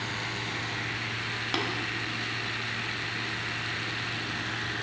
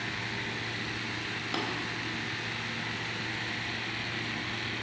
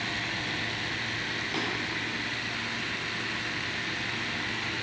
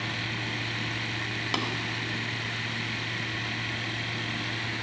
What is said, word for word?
(no speech)